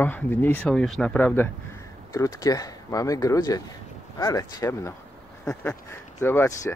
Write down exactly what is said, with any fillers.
Dni są już naprawdę krótkie. Mamy grudzień, ale ciemno. Zobaczcie,